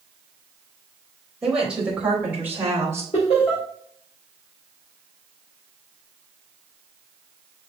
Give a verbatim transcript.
They went to the carpenter's house.